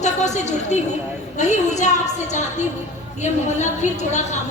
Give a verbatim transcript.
से जुड़ती हूँ, वही ऊर्जा आपसे चाहती हूँ। ये मोहल्ला फिर थोड़ा